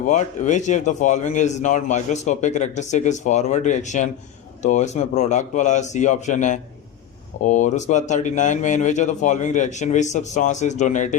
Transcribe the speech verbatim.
What which if the following is not microscopic characteristic is forward reaction, तो इसमें product वाला C option है। और उसके बाद थर्टी नाइन में इन which of the following reaction which substance is donating